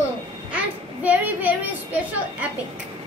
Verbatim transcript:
and very very special epic.